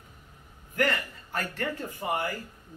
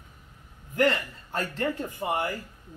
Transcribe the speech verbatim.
Then, identify